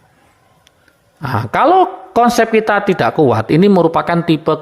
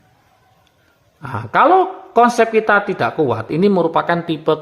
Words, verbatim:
Nah, kalau konsep kita tidak kuat, ini merupakan tipe